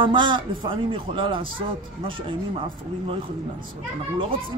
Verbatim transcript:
מה לפעמים יכולה לעשות, מה שהימים האפורים לא יכולים לעשות. אנחנו לא רוצים